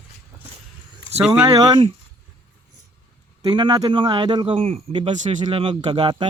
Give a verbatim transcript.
So Depende. Ngayon, tingnan natin mga idol kung di ba sila magkagata.